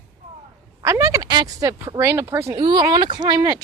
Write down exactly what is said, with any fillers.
I'm not gonna ask the random person, ooh, I want to climb that